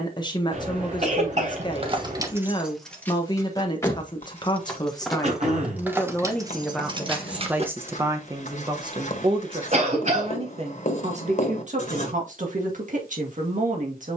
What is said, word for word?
As she met her mother's dubious gaze, "You know, Malvina Bennett hasn't a particle of style. We don't know anything about the best places to buy things in Boston, or the dressing rooms, or anything. Are to be cooped up in a hot, stuffy little kitchen from morning till